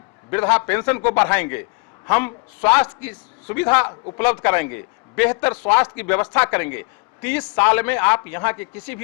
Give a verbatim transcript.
वृद्धा पेंशन को बढ़ाएंगे, हम स्वास्थ्य की सुविधा उपलब्ध कराएंगे, बेहतर स्वास्थ्य की व्यवस्था करेंगे। तीस साल में आप यहाँ के किसी भी